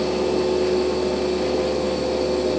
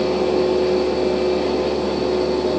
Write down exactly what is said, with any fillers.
(no speech)